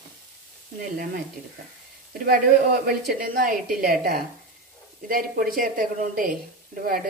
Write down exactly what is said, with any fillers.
ഇതെല്ലാം മാറ്റിയെടുക്കാം. ഒരുപാട് വെളിച്ചെണ്ണയൊന്നും ആയിട്ടില്ല കേട്ടാ. ഇത് അരിപ്പൊടി ചേർത്തേക്കണോണ്ടേ ഒരുപാട്